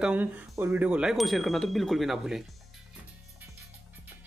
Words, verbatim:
हूँ और वीडियो को लाइक और शेयर करना तो बिल्कुल भी ना भूलें।